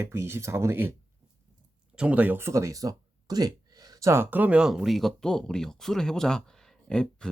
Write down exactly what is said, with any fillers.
에프 이십사분의 일 전부 다 역수가 돼 있어. 그지? 자, 그러면 우리 이것도 우리 역수를 해보자. F